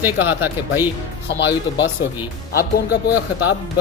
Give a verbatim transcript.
उसने कहा था कि भाई हमारी तो बस होगी। आपको उनका पूरा खिताब